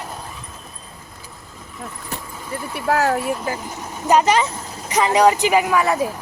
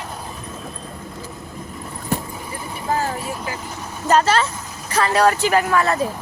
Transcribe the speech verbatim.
दादा खांद्यावरची बॅग मला दे.